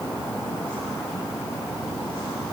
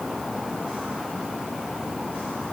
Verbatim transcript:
(no speech)